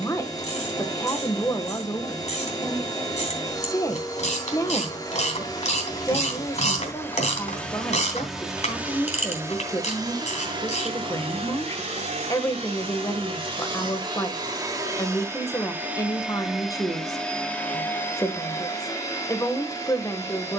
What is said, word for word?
What? The cabin door was open, and Sid, now I saw it, there was himself outside just as happy as Sid was giving me the package for the Grand Marshal. Everything is in readiness for our flight, and we can select any time we choose, said Pancakes, if only to prevent your